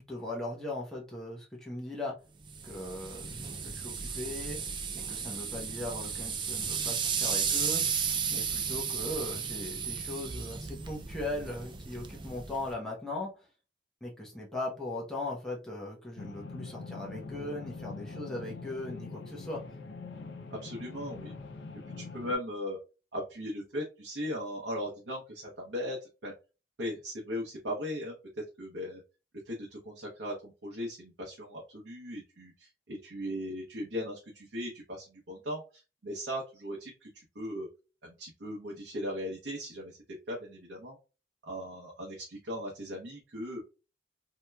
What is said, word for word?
Tu devrais leur dire, en fait, heu, ce que tu me dis là, que que je suis occupé et que ça ne veut pas dire, heu, que je ne veux pas sortir avec eux, mais plutôt que, heu, j'ai des choses, heu, assez ponctuelles, heu, qui occupent mon temps là maintenant, mais que ce n'est pas pour autant, en fait, heu, que je ne veux plus sortir avec eux, ni faire des choses avec eux, ni quoi que ce soit. Absolument, oui. Et puis tu peux même, heu, appuyer le fait, tu sais, en en leur disant que ça t'embête. Enfin, après, c'est vrai ou c'est pas vrai, hein. Peut-être que, beh, le fait de te consacrer à ton projet, c'est une passion absolue et tu et tu es tu es bien dans ce que tu fais et tu passes du bon temps. Mais ça, toujours est-il que tu peux, heu, un petit peu modifier la réalité, si jamais c'était le cas, bien évidemment, en en expliquant à tes amis que